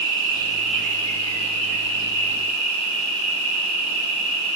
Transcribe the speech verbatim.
(no speech)